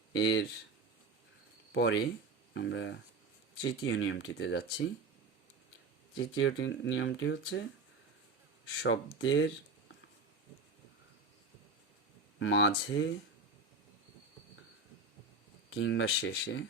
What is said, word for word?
এর পরে আমরা তৃতীয় নিয়মটিতে যাচ্ছি। তৃতীয় নিয়মটি হচ্ছে শব্দের মাঝে কিংবা শেষে